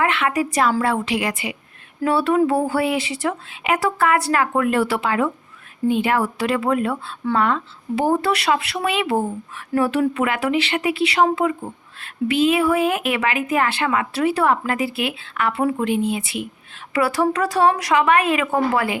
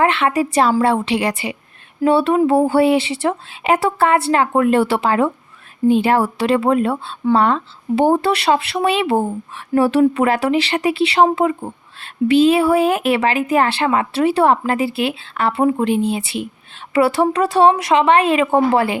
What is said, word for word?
আর হাতের চামড়া উঠে গেছে। নতুন বউ হয়ে এসেছ, এত কাজ না করলেও তো পারো। নীরা উত্তরে বলল, মা, বউ তো সবসময়ই বউ, নতুন পুরাতনের সাথে কি সম্পর্ক? বিয়ে হয়ে এ বাড়িতে আসা মাত্রই তো আপনাদেরকে আপন করে নিয়েছি। প্রথম প্রথম সবাই এরকম বলে,